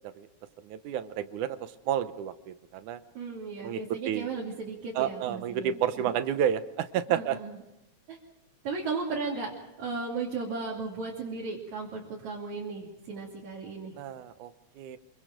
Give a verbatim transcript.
Dari pesennya tuh yang reguler atau small gitu waktu itu, karena Mmm, iya biasanya mengikuti cewek lebih sedikit ya heeh, mengikuti pesennya. porsi makan juga ya. Heeh. Tapi kamu pernah nggak, eee, mencoba membuat sendiri comfort food kamu ini, si nasi kari ini? Nah, oke.